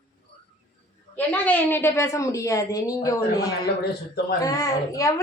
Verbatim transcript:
என்னங்க என்னட்ட பேச முடியாது நீங்க ஒண்ணு நல்லபடியா சுத்தமா எவ்வளவு